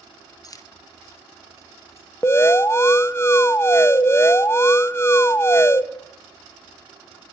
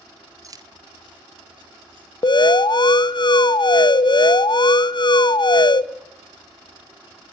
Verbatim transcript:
(no speech)